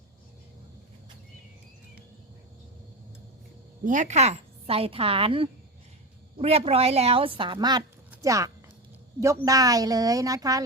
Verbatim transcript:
เนี่ยค่ะใส่ฐานเรียบร้อยแล้วสามารถจะยกได้เลยนะคะ